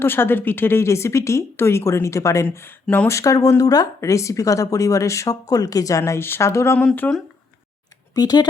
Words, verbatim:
তো স্বাদের পিঠের এই রেসিপিটি তৈরি করে নিতে পারেন। নমস্কার বন্ধুরা, রেসিপি কথা পরিবারের সকলকে জানাই সাদর আমন্ত্রণ। পিঠেটা